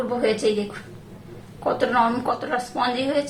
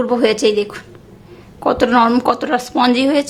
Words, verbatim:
হয়েছে, দেখুন কতটা নরম, কতটা স্পঞ্জি হয়েছে।